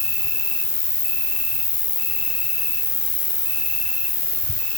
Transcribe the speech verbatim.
(no speech)